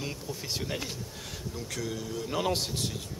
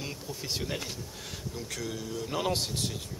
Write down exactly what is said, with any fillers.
mon professionnalisme. Donc euh, non, non, c'est